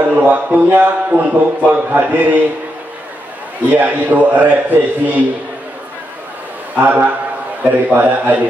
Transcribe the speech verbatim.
waktunya untuk menghadiri yaitu resepsi anak daripada Adi